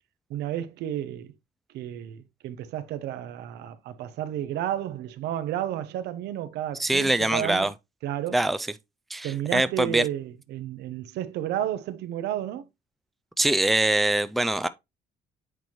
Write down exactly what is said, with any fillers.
Una vez que, que, que empezaste a, tra- a pasar de grados, ¿le llamaban grados allá también o cada Sí, le curso, llaman cada año? grado. Claro, Grado, sí. Eh, pues bien, terminaste en, en el sexto grado, séptimo grado, ¿no? sí, eh, bueno,